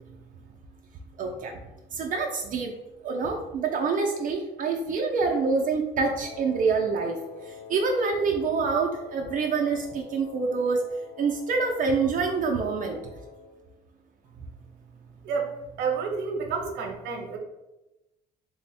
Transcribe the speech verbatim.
Okay, so that's deep, you know. But honestly, I feel we are losing touch in real life. Even when we go out, everyone is taking photos instead of enjoying the moment. Yep, everything becomes content.